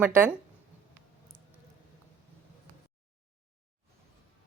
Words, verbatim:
Mutton.